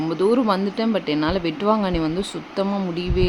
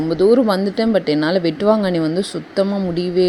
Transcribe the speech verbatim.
ரொம்ப தூரம் வந்துட்டேன். பட் என்னால் வெட்டுவாங்கண்ணி வந்து சுத்தமாக முடியவே